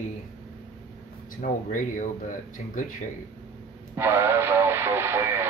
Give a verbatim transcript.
It's an old radio, but it's in good shape. My eyes are so clean.